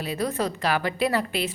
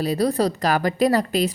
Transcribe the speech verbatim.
లేదు. సో కాబట్టి నాకు టేస్ట్